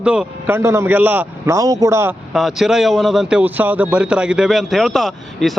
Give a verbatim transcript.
ಅದು ಕಂಡು ನಮಗೆಲ್ಲ ನಾವು ಕೂಡ ಚಿರಯೌವನದಂತೆ ಉತ್ಸಾಹದ ಭರಿತರಾಗಿದ್ದೇವೆ ಅಂತ ಹೇಳ್ತಾ ಈ